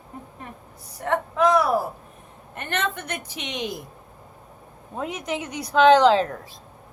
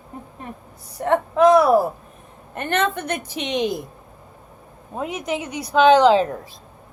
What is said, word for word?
So, enough of the tea. What do you think of these highlighters?